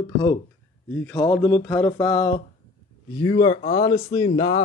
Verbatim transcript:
Pope. You called him a pedophile. You are honestly not